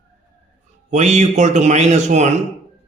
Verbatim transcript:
y equal to minus one,